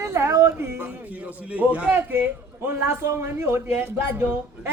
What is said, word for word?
ilẹ̀ òbí òkèèkè òun lásán wọn ní òde gbájọ.